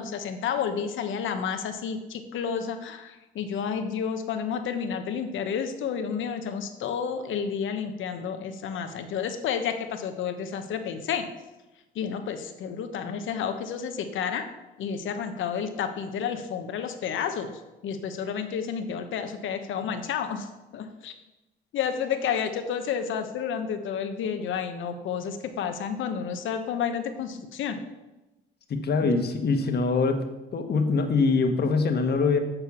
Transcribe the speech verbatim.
se sentaba, volvía y salía la masa así chiclosa. Y yo, ay Dios, ¿cuándo vamos a terminar de limpiar esto? Dios mío, echamos todo el día limpiando esta masa. Yo después, ya que pasó todo el desastre, pensé, y no, pues qué brutal, me hubiese dejado que eso se secara y hubiese arrancado del tapiz de la alfombra los pedazos. Y después solamente hubiese limpiado el pedazo que había quedado manchado. Ya después de que había hecho todo ese desastre durante todo el día, yo, ay no, cosas que pasan cuando uno está con vainas de construcción. Sí, claro, y, si- y si no, un, no- y un profesional no lo hubiera